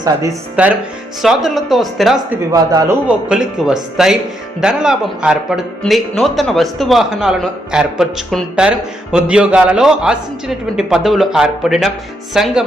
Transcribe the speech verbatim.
సాధిస్తారు. సోదరులతో స్థిరాస్తి వివాదాలు ఓ కొలిక్కి వస్తాయి. ధనలాభం ఏర్పడుతుంది. నూతన వస్తు వాహనాలను ఏర్పరచుకుంటారు. ఉద్యోగాలలో ఆశించినటువంటి పదవులు ఏర్పడిన సంఘం